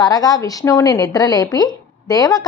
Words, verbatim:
త్వరగా విష్ణువుని నిద్రలేపి దేవ